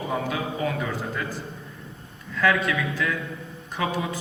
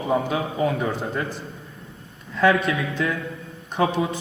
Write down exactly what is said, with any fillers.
Toplamda on dört adet. Her kemikte kaput,